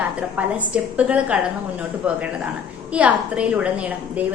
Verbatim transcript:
യാത്ര പല സ്റ്റെപ്പുകൾ കടന്ന് മുന്നോട്ട് പോകേണ്ടതാണ്. ഈ യാത്രയിലുടനീളം ദൈവ